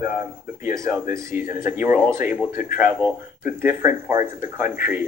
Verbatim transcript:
the, the P S L this season is that you were also able to travel to different parts of the country